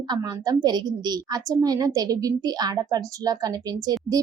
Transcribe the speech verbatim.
అమాంతం పెరిగింది. అచ్చమైన తెలుగింటి ఆడపడుచులా కనిపించే